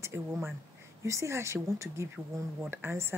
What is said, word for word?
a woman, you see how she want to give you one word answer